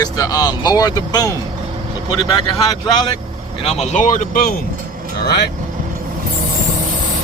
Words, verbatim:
It's to um, lower the boom. So put it back in hydraulic, and I'm gonna lower the boom. All right.